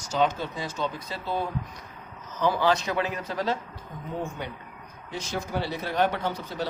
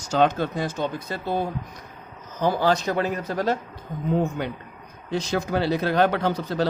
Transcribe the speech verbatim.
Start करते हैं इस टॉपिक से। तो हम आज क्या पढ़ेंगे? सबसे पहले मूवमेंट। ये शिफ्ट मैंने लिख रखा है बट हम सबसे पहले